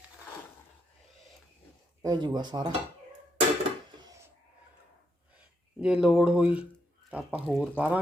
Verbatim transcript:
ਪੈ ਜੂਗਾ ਸਾਰਾ। ਜੇ ਲੋੜ ਹੋਈ ਤਾਂ ਆਪਾਂ ਹੋਰ ਪਾਵਾਂਗੇ।